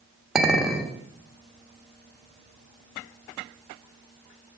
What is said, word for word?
(no speech)